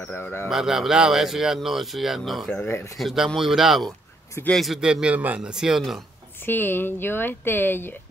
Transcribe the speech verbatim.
Barra brava. Barra brava, eso ya no, eso ya no. Eso está muy bravo. ¿Qué dice usted, mi hermana? ¿Sí o no? Sí, yo este... Yo...